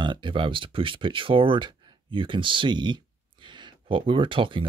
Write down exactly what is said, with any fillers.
Uh, if I was to push the pitch forward, you can see what we were talking